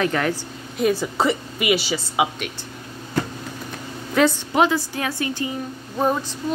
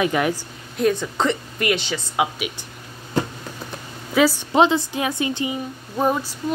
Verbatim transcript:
Hi guys, here's a quick V H S update. This Brothers Dancing Team World's